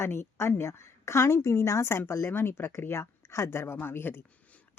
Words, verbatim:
અને અન્ય ખાણીપીણીના સેમ્પલ લેવાની પ્રક્રિયા હાથ ધરવામાં આવી હતી.